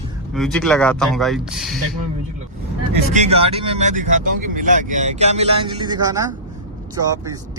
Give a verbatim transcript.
Music लगाता हूँ guys. इसकी गाड़ी में मैं दिखाता हूँ कि मिला क्या है। क्या मिला अंजलि, दिखाना। चॉपस्टिक।